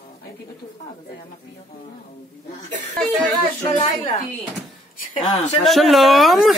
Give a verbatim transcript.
הייתי בטוחה, אבל זה היה מפיל אותי. בלילה. שלום.